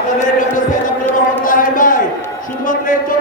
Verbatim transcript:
আপনাদের কাছে সালাম দেওয়া হচ্ছে ভাই শুধুমাত্র